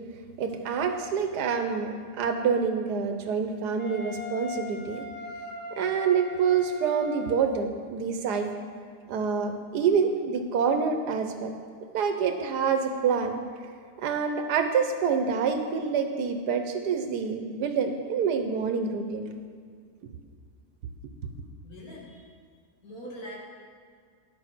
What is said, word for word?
It acts like I'm abandoning the joint family responsibility, and it pulls from the bottom, the side, uh, even the corner as well, like it has a plan. And at this point, I feel like the bedsheet is the villain in my morning routine. Villain. More like